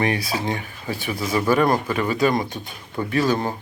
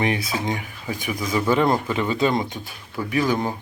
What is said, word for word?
Ми її сьогодні отсюди заберемо, переведемо, тут побілимо